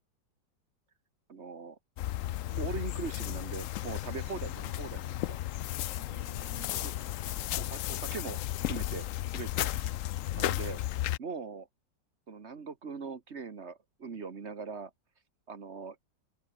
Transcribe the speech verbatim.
あの、オールインクルーシブなんで、もう食べ放題、食べ放題。お酒も含めて、すべて。なので、もう、その南国の綺麗な海を見ながら、あの、